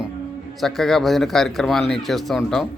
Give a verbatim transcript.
చక్కగా భజన కార్యక్రమాలని చేస్తూ ఉంటాం.